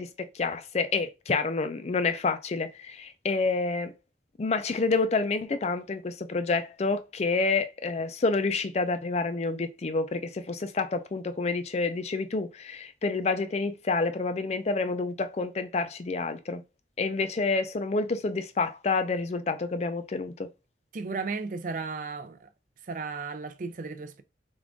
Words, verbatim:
rispecchiasse e chiaro non non è facile. Ehm, ma ci credevo talmente tanto in questo progetto che, ehm, sono riuscita ad arrivare al mio obiettivo, perché se fosse stato appunto, come dice dicevi tu, per il budget iniziale probabilmente avremmo dovuto accontentarci di altro. E invece sono molto soddisfatta del risultato che abbiamo ottenuto. Sicuramente sarà sarà all'altezza delle tue aspe